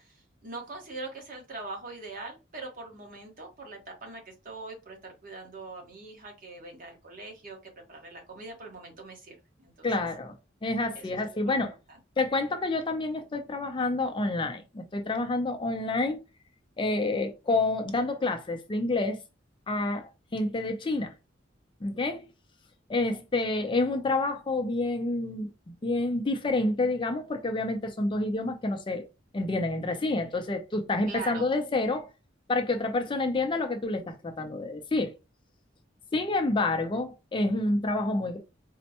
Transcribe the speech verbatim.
No considero que sea el trabajo ideal, pero por el momento, por la etapa en la que estoy, por estar cuidando a mi hija, que venga del colegio, que prepararle la comida, por el momento me sirve. Entonces, Claro, es así, eso es es así. Bueno, importante. te cuento que yo también estoy trabajando online. Estoy trabajando online eh, con, dando clases de inglés a gente de China. ¿Ok? Este es un trabajo bien, bien diferente, digamos, porque obviamente son dos idiomas que no se entienden entre sí. Entonces tú estás empezando Claro, de cero para que otra persona entienda lo que tú le estás tratando de decir. Sin embargo, es un trabajo muy